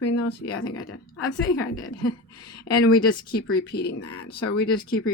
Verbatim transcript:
between those? Yeah, I think I did. I think I did. And we just keep repeating that. So we just keep repeating